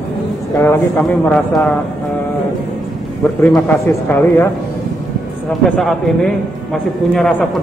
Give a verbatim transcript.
Sekali lagi kami merasa uh, berterima kasih sekali ya. Sampai saat ini masih punya rasa